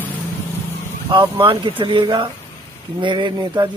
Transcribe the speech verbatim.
आप मान के चलिएगा कि मेरे नेताजी